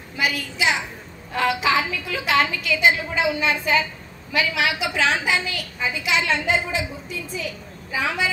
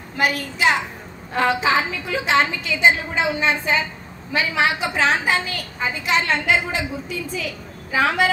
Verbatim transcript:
మరి ఇంకా కార్మికులు కార్మికేతరులు కూడా ఉన్నారు సార్. మరి మా యొక్క ప్రాంతాన్ని అధికారులు అందరూ కూడా గుర్తించి రామారావు